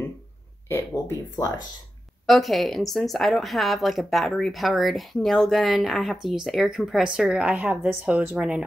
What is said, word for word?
it will be flush. Okay, and since I don't have like a battery powered nail gun, I have to use the air compressor. I have this hose running